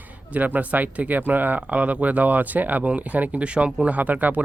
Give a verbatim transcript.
যেটা আপনার সাইড থেকে আপনার আলাদা করে দেওয়া আছে এবং এখানে কিন্তু সম্পূর্ণ হাতার কাপড়